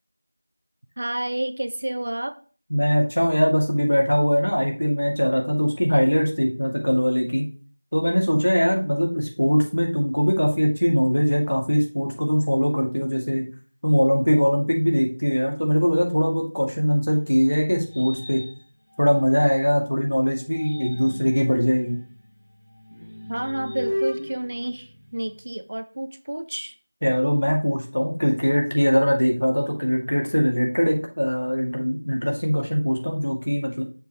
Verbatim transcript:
हाय, कैसे हो आप। मैं अच्छा हूँ यार। बस अभी बैठा हुआ है ना, आईपीएल मैच आ रहा था तो उसकी हाइलाइट्स देख रहा था कल वाले की। तो मैंने सोचा यार, मतलब स्पोर्ट्स में तुमको भी काफी अच्छी नॉलेज है, काफी स्पोर्ट्स को तुम फॉलो करते हो, जैसे तुम ओलंपिक ओलंपिक भी देखती हो यार। तो मेरे को लगा थोड़ा बहुत क्वेश्चन आंसर किए जाए क्या स्पोर्ट्स पे, थोड़ा मजा आएगा, थोड़ी नॉलेज भी एक दूसरे की बढ़ जाएगी। हाँ हाँ, बिल्कुल, क्यों नहीं। नेकी और पूछ पूछ। यारो मैं पूछता हूँ क्रिकेट की, अगर मैं देख रहा था तो क्रिकेट से रिलेटेड एक इंटरेस्टिंग क्वेश्चन पूछता हूँ जो कि मतलब